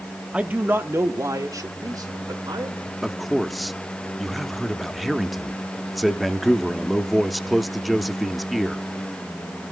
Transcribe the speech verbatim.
I do not know why it should be so, but I... Of course. You have heard about Harrington, said Vancouver in a low voice close to Josephine's ear.